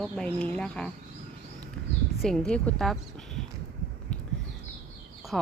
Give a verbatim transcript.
โลกใบนี้นะคะสิ่งที่ครูตั๊ก